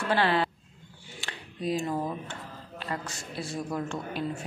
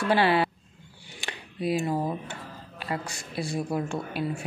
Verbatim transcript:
बनाया v not x is equal to infinity